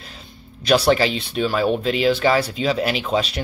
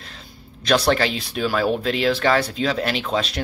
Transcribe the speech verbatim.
just like I used to do in my old videos, guys. If you have any questions,